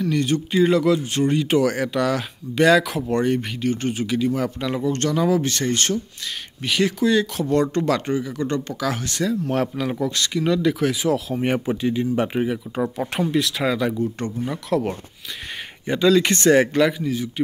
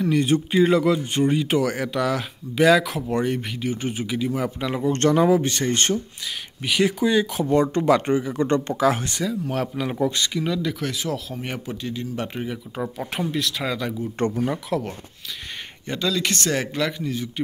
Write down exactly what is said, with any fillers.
নিযুক্তিৰ লগত জড়িত এটা বেয়া খবৰ এই ভিডিওটো যোগেদি মই আপোনালোকক জনাব বিচাৰিছো বিশেষকৈ এই খবৰটো বাতৰি কাকতত প্ৰকাশ হৈছে মই আপোনালোকক স্ক্ৰীনত দেখুৱাইছো অসমীয়া প্ৰতিদিন বাতৰি কাকতৰ প্ৰথম পৃষ্ঠাৰ এটা গুৰুত্বপূৰ্ণ খবৰ ইয়াতে লিখিছে এক লাখ নিযুক্তি